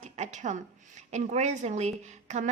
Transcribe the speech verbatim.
at home, increasingly common